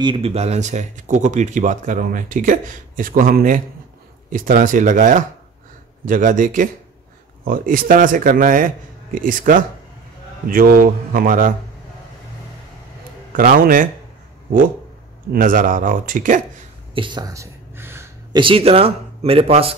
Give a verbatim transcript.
Speed भी balance है, cocopeat की बात कर रहा हूँ मैं, ठीक है। इसको हमने इस तरह से लगाया जगह दे के, और इस तरह से करना है कि इसका जो हमारा क्राउन है वो नज़र आ रहा हो, ठीक है, इस तरह से। इसी तरह मेरे पास